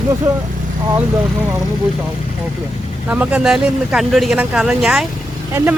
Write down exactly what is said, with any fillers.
നമുക്ക് എന്തായാലും ഇന്ന് കണ്ടുപിടിക്കണം. കാരണം ഞാൻ എൻ്റെ